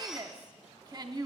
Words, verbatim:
Can you